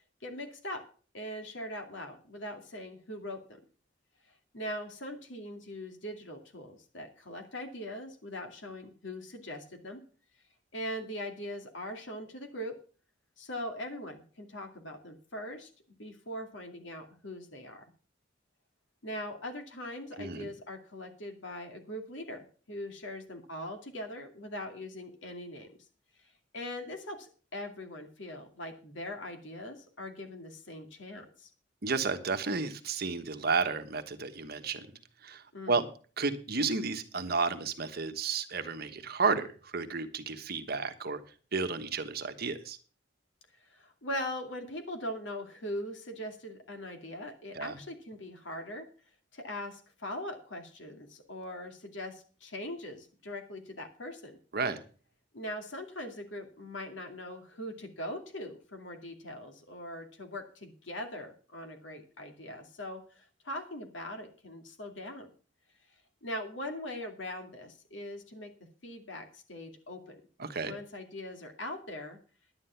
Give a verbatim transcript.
get mixed up and shared out loud without saying who wrote them. Now, some teams use digital tools that collect ideas without showing who suggested them, and the ideas are shown to the group so everyone can talk about them first before finding out whose they are. Now, other times, mm-hmm. ideas are collected by a group leader who shares them all together without using any names. And this helps everyone feel like their ideas are given the same chance. Yes, I've definitely seen the latter method that you mentioned. Mm. Well, could using these anonymous methods ever make it harder for the group to give feedback or build on each other's ideas? Well, when people don't know who suggested an idea, it Yeah. actually can be harder to ask follow-up questions or suggest changes directly to that person. Right. Now, sometimes the group might not know who to go to for more details or to work together on a great idea. So, talking about it can slow down. Now, one way around this is to make the feedback stage open. Okay. Once ideas are out there,